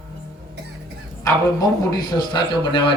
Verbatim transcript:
આપણે બહુ મોટી સંસ્થા તો બનાવવા